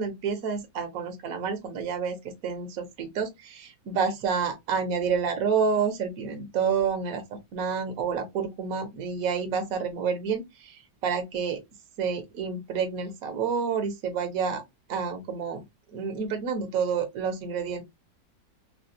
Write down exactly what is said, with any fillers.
empiezas a, con los calamares, cuando ya ves que estén sofritos, vas a añadir el arroz, el pimentón, el azafrán o la cúrcuma y ahí vas a remover bien para que se impregne el sabor y se vaya ah, como mm, impregnando todos los ingredientes.